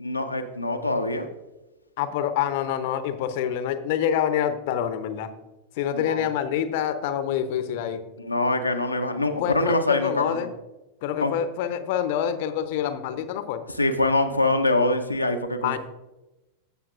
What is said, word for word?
No, eh, no todavía. Ah, pero, ah, no, no, no, imposible. No, no llegaba ni a los talones, en verdad. Si no tenía ni a maldita, estaba muy difícil ahí. No, es que no le iba. No, fue, fue, no fue con Oden. Creo que no. fue, fue, fue donde Oden que él consiguió la maldita, ¿no fue? Sí, fue, fue donde Oden, sí, ahí fue que. Ah,